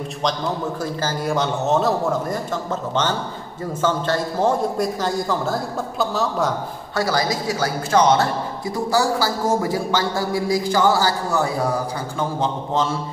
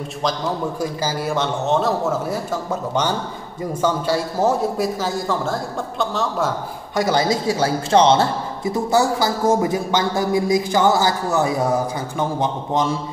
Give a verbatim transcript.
chụp máu mới khơi càng nghe bàn lỏ nữa một đọc đấy trong bắt vào bán nhưng xong cháy máu nhưng bên ngay gì không đó nhưng bắt lắp máu và hay cái lại nít cái lại trò đó chứ tôi tới khăn cô bởi dương banh tới miền đi cho ai thôi ở thằng nông hoặc một con